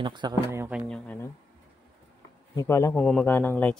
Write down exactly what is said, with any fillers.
Binuksan ko na yung kanyang ano. Hindi ko alam kung gumagana ang light